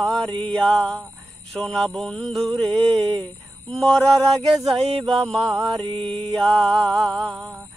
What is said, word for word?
মারিয়া সোনা বন্ধুরে মরার আগে যাইবা মারিয়া।